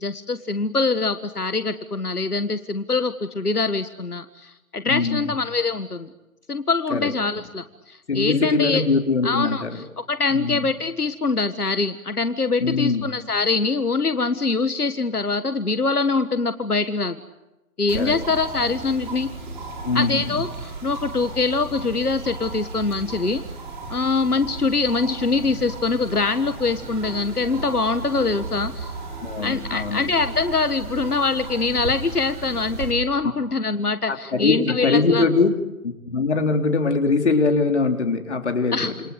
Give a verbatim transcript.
Just సింపుల్‌గా ఒక sorry కట్టుకున్నా, లేదంటే సింపుల్‌గా ఒక చుడీదార్ వేసుకున్నా, అట్రాక్షన్ అంతా హ్మ్. మన మీదే ఉంటుంది. సింపుల్‌గుంటే కరెక్ట్. చాలసల. ఏంటంటే సింప్లిసిటీలోనే బ్యూటీ అవును. ఉంటుందంటారు. ఒక టెన్ కే హ్మ్. బెట్టి తీసుకుంటారు సారీ. ఆ టెన్ కే బెట్టి హ్మ్. తీసుకున్న సారీని ఓన్లీ వన్స్ యూజ్ చేసిన తర్వాత అది బీరువాలోనే ఉంటుంది తప్ప బయటికి రాదు. ఏం కరెక్ట్. జేస్తారు ఆ సారీసన్నిటిని? అదేదో హ్మ్. నువ్వొక టూ కేలో ఒక చుడీదార్ సెట్టో తీసుకొని మంచిది. ఆహ్, మంచి చుడీ మంచి చున్నీ తీసేసుకొని ఒక గ్రాండ్ లుక్ వేసుకుంటే గనుక ఎంత బావుంటుందో తెలుసా? అవును. అండ్ అ అవును. అంటే అర్థం గాదు ఇప్పుడున్న వాళ్ళకి. నేను అలాగే చేస్తాను. అంటే నేను ఆ! అనుకుంటాననమాట. ఆ ఖరీదు ఏంటి ఆ వీళ్ళసల ఖరీదుతోటి బంగారం కొనుక్కుంటే మళ్ళీ ఇది రీసేల్ వాల్యూ అయినా ఉంటుంది. ఆ పది వేలు తోటి.